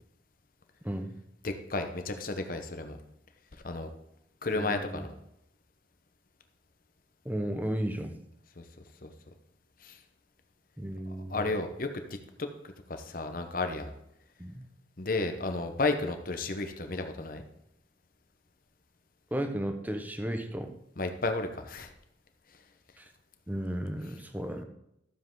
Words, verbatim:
うん、でっかい、めちゃくちゃでかい、それもあの車屋とかの。おお、いいじゃん。そうそうそうそう。うん、あれよ、よく TikTok とかさ、なんかあるやん。で、あのバイク乗ってる渋い人見たことない？バイク乗ってる渋い人。まあいっぱいおるか。うーん、そうやね。